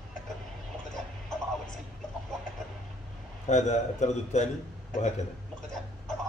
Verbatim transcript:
هذا التردد الثاني وهكذا.